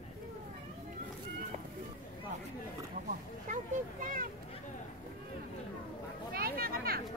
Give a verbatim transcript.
Trong kim cang. Đấy là con nào?